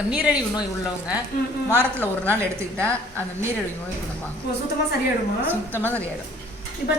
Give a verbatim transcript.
நீரிழிவு நோய் உள்ளவங்க வாரத்துல ஒரு நாள் எடுத்துக்கிட்டா அந்த நீரிழிவு நோய் குணமாகும். சுத்தமா சரியாயிடுமா? சுத்தமா சரியாயிடும்.